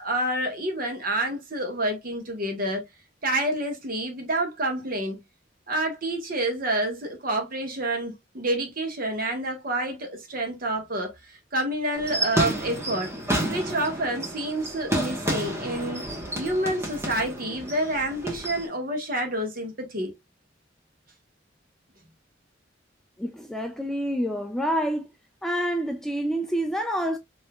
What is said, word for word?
or even ants working together tirelessly without complaint, uh, teaches us cooperation, dedication, and the quiet strength of uh, communal uh, effort, which often seems missing in human society where ambition overshadows empathy. Exactly, you're right. And the changing season also